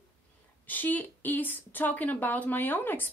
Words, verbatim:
she is talking about my own experience.